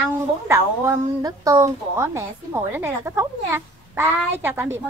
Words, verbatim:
ăn bún đậu nước tương của mẹ Xí Mùi đến đây là kết thúc nha. Bye, chào tạm biệt mọi người.